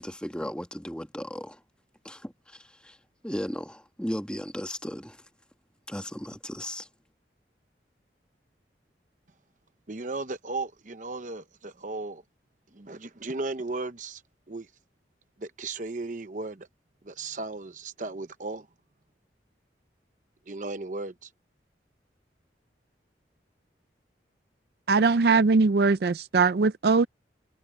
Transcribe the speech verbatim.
to figure out what to do with though. You know, you'll be understood. That's what matters. But you know the oh, you know the the oh, do, do you know any words with the Kiswahili word that sounds start with O? Do you know any words? I don't have any words that start with O.